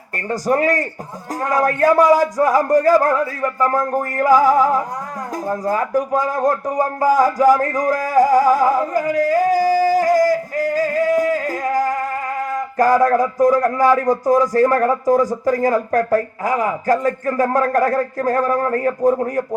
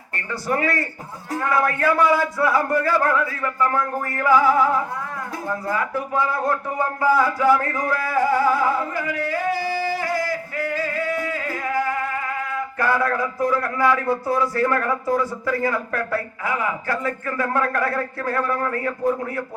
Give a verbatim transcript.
என்று சொல்லி ஐயமாளாம்புக பல தெய்வத்தமங்குயிலா சாட்டு பல கொட்டு வந்தான் சாமி தூர காடகடத்தூர் கண்ணாடி புத்தூர் சீம கடத்தூர் சித்தரிங்க நல்பேட்டை கல்லுக்கும் தெம்மரம் கடகரைக்கும் மேவரம் நெய்யப்பூர் முனியப்பூர்